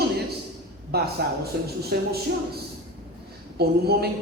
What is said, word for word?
basados en sus emociones. Por un momento